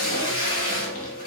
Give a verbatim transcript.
(no speech)